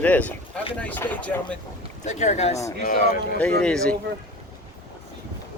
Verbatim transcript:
It is. Have a nice day, gentlemen. Take care, guys. Right. You saw right. Take it easy. Over.